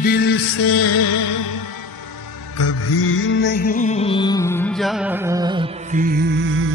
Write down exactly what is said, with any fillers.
दिल से कभी नहीं जाती।